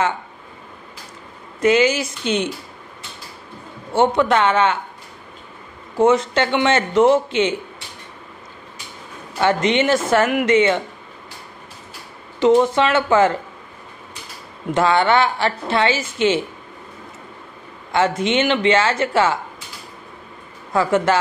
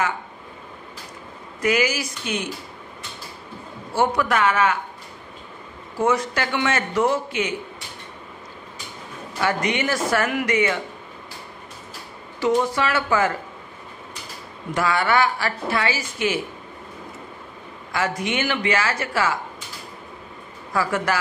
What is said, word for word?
तेईस की उपधारा कोष्टक में दो के अधीन संदेह तोषण पर धारा अट्ठाईस के अधीन ब्याज का हकदार